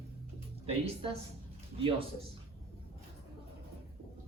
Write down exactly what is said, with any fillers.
Teístas, dioses.